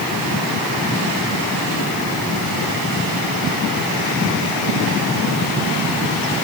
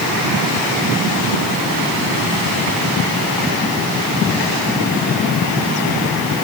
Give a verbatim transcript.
(no speech)